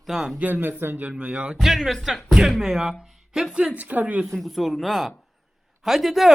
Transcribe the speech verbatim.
Tamam gelmezsen gelme ya. Gelmezsen gelme ya. Hep sen çıkarıyorsun bu sorunu ha. Hadi de.